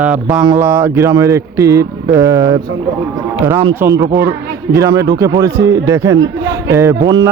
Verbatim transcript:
বাংলা গ্রামের একটি রামচন্দ্রপুর গ্রামে ঢুকে পড়েছি। দেখেন বন্যা